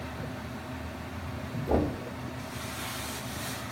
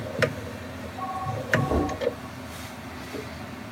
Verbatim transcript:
(no speech)